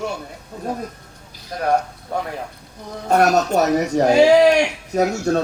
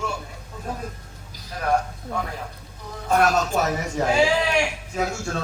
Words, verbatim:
အဲ့ဒါတော့နေရအဲ့ဒါမှကွာနေဆရာဆရာတို့ကျွန်တော်